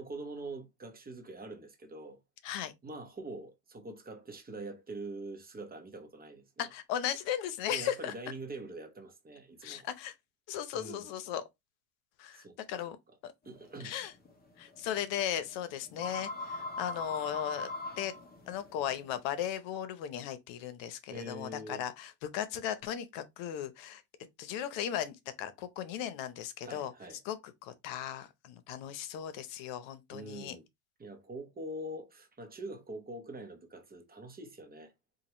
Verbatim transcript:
子供の学習机あるんですけど、はい。まあ、ほぼそこ使って宿題やってる姿は見たことないですあ、ね。同じなんですね。で、やっぱりダイニングテーブルでやってますね、いつも。あ、そうそうそうそうん。うそう。そうだから、かそうか。あそれで、そうですね。あの、で、あの子は今バレーボール部に入っているんですけれども、だかえら部活がとにかく、えっと、じゅうろくさい、今、だから高校にねんなんですけはいど、はい。すごくこう、た、あの、楽しそうですよ、本当うん。に。いや、高校、まあ、中学、高校くらいの部活楽しいっすよね。